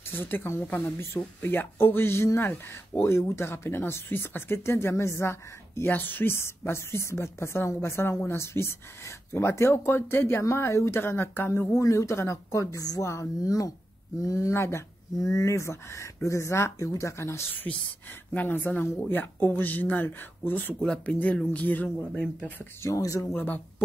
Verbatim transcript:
sote kango pa na biso ya original o e uta rapena na Suisse parce que tiens dia meza ya Suisse ba Suisse ba pasalango basalango na Suisse to ba te o côté diamant e uta na Cameroun e uta na Côte d'Ivoire non nada never donc ça e uta na Suisse ngala nzanango ya original ozo sukola pende longi longo la ba imperfection ozo longo la ba